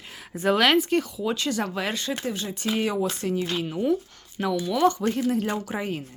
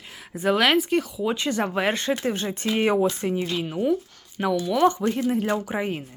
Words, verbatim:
Зеленський хоче завершити вже цієї осені війну на умовах вигідних для України.